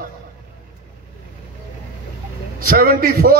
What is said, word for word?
seventy-four